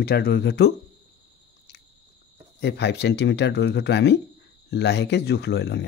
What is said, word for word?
Metre দৈৰ্ঘ্যটো এই পাঁচ centimetre দৈৰ্ঘ্যটো আমি লাহেকে জোখ লৈ লম।